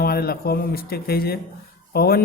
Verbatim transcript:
મારે લખવામાં મિસ્ટેક થઈ છે. પવન